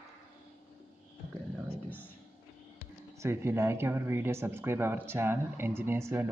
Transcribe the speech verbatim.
Okay, now it is. So if you like our video, subscribe our channel Engineers World